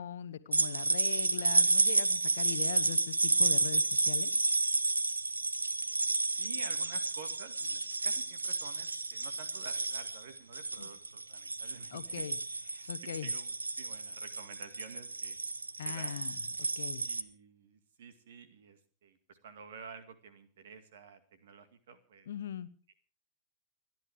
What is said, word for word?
de cómo la arreglas. ¿No llegas a sacar ideas de este tipo de redes sociales? Sí, algunas cosas. Casi siempre son este, no tanto de arreglar, ¿sabes? Sino de productos, lamentablemente. Ok, ok. Tengo sí, buenas recomendaciones que... Ah, ok. Y, sí, sí, y este, pues cuando veo algo que me interesa tecnológico, pues... Uh-huh.